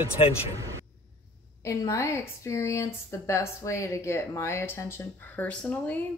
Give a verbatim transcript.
attention? In my experience, the best way to get my attention personally